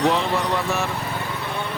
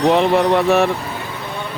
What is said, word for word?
Burrabazar